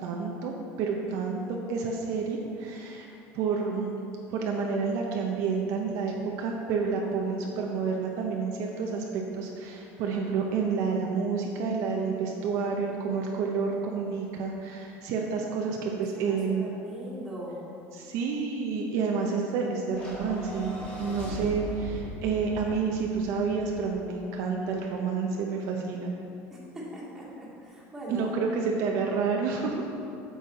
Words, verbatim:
tanto, pero tanto esa serie por, por la manera en la que ambientan la época, pero la ponen súper moderna también en ciertos aspectos. Por ejemplo, en la de la música, en la del vestuario, cómo el color comunica ciertas cosas que pues en... Sí, y además es de, es de romance. No sé, eh, a mí si tú sabías, pero a mí me encanta el romance, me fascina. No creo que se te haga raro.